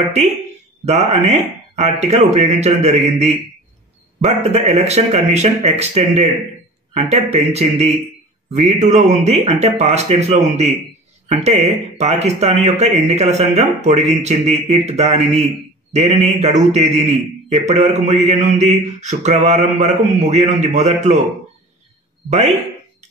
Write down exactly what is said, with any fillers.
కాబట్టి ద అనే ఆర్టికల్ ఉపయోగించడం జరిగింది. But the election commission extended అంటే పెంచింది. వి టూలో ఉంది అంటే పాస్ట్ టెన్స్లో ఉంది అంటే పాకిస్తాన్ యొక్క ఎన్నికల సంఘం పొడిగించింది ఇట్ దానిని, దేనిని, గడువు తేదీని. ఎప్పటి వరకు ముగియనుంది? శుక్రవారం వరకు ముగియనుంది మొదట్లో. బై